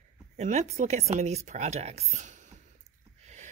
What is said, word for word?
And let's look at some of these projects.